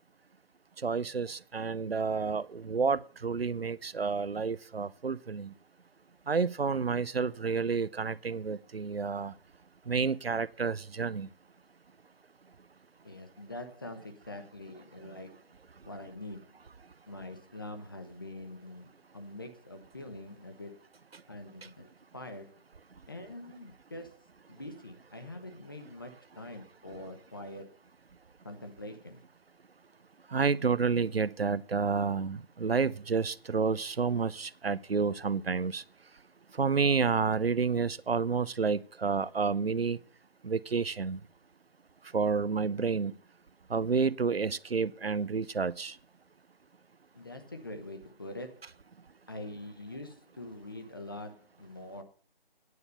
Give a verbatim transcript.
choices, and uh, what truly makes uh, life uh, fulfilling. I found myself really connecting with the uh, main character's journey. Yes, that sounds exactly like what I need. My slum has been a mix of feeling a bit uninspired and just busy. I haven't made much time for quiet contemplation. I totally get that. Uh, life just throws so much at you sometimes. For me, uh, reading is almost like uh, a mini vacation for my brain, a way to escape and recharge. That's a great way to put it. I used to read a lot more